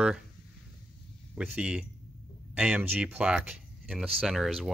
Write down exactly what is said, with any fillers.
with the A M G plaque in the center as well.